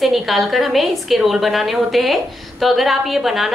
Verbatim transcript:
से निकालकर हमें इसके रोल बनाने होते हैं। तो अगर आप ये बनाना